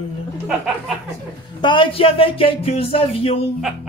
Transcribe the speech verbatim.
Paraît qu'il y avait quelques avions